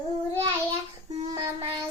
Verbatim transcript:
Mama.